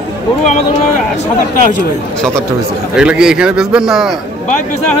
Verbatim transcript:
গরু আমাদের সাত আটটা হয়েছে ভাই। সাত আটটা হয়েছে। এগুলা কি এখানে বেচবেন না ভাই? বেচা